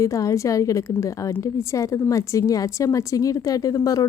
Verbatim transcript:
താഴെ ചാടി കിടക്കുന്നുണ്ട്. അവൻ്റെ വിചാരം മച്ചിങ്ങി അച്ഛൻ മച്ചിങ്ങി എടുത്തായിട്ടേന്നും പറഞ്ഞു